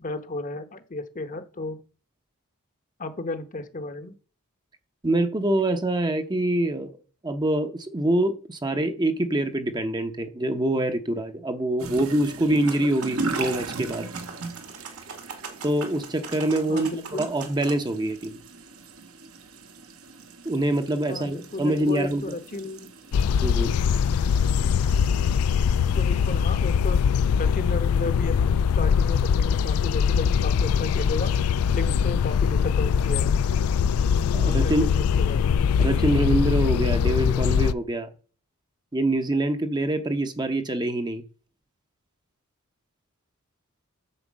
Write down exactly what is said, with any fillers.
गलत हो रहा है सीएस के साथ, तो आपको क्या लगता है इसके बारे में? मेरे को तो ऐसा है कि अब वो सारे एक ही प्लेयर पे डिपेंडेंट थे, जो वो है ऋतुराज। अब वो वो भी उसको भी इंजरी होगी दो मैच के बाद, तो उस चक्कर में वो थोड़ा ऑफ बैलेंस हो गई है टीम। उन्हें मतलब ऐसा समझ नहीं आ रहा उनको। सचिन रविंद्र भी स्टार्टिंग में काफ़ी बेसिकली काफ़ी अच्छा खेलेगा, लेकिन उसने काफ़ी डिसअपॉइंट किया है। सचिन सचिन रविंद्र हो गया, डेविड कॉनवे हो गया, ये न्यूजीलैंड के प्लेयर है, पर इस बार ये चले ही नहीं।